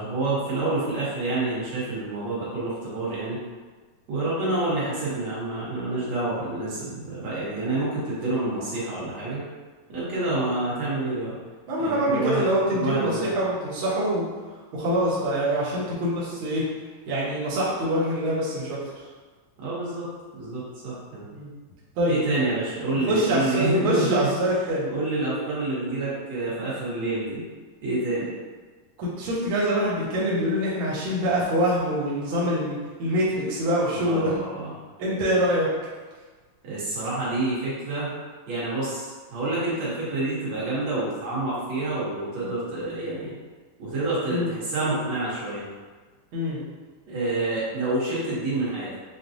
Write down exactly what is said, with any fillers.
هو في الاول وفي الاخر يعني انا شايف ان الموضوع ده كله اختبار يعني، وربنا هو اللي يحاسبنا يا عم، احنا مالناش دعوه بالناس الباقيه دي يعني، ممكن تديلهم النصيحه ولا حاجه، غير كده ما هتعمل ايه بقى؟ اما انا يعني بعمل كل كده، واحد اللي هو كل بتديله واحد نصيحة وبتنصحه و- وخلاص بقى، يعني عشان تكون بس ايه، يعني نصحته لوجه الله بس مش اكتر. اه بالظبط بالظبط صح كده. ايه طيب، تاني يا باشا؟ قول لي خش على قول لي السؤال خش على السؤال التاني. قول لي الافكار اللي بتجيلك في اخر الليل دي، ايه تاني؟ كنت شفت كذا واحد بيتكلم بيقول ان احنا عايشين بقى في وهم، والنظام ال- الميتريكس بقى والشغل ده، اه انت ايه رأيك؟ الصراحه دي فكره، يعني بص هقول لك، انت الفكره دي تبقى جامده وتتعمق فيها وتقدر ت... يعني وتقدر ت- امم تحسها مقنعه شويه. امم. اه لو شلت الدين من حياتك،